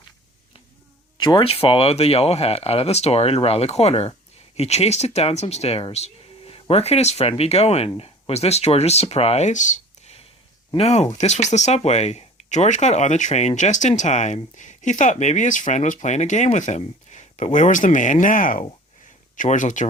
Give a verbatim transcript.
George followed the yellow hat out of the store and around the corner. He chased it down some stairs. Where could his friend be going? Was this George's surprise? No, this was the subway. George got on the train just in time. He thought maybe his friend was playing a game with him. But where was the man now? George looked around.